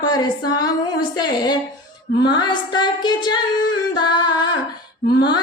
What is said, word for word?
परसाऊं से मस्तक चंदा।